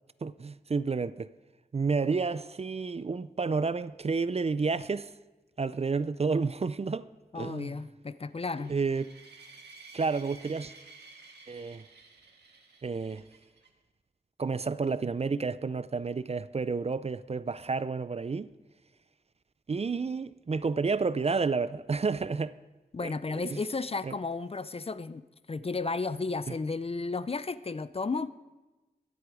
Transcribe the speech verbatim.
Simplemente. Me haría así un panorama increíble de viajes alrededor de todo el mundo. Obvio, espectacular. Eh, claro, me gustaría eh, eh, comenzar por Latinoamérica, después Norteamérica, después Europa y después bajar, bueno, por ahí. Y me compraría propiedades, la verdad. Bueno, pero ves, eso ya es como un proceso que requiere varios días. El de los viajes te lo tomo